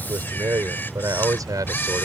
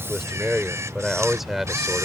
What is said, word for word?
with Samaria, but I always had a sort of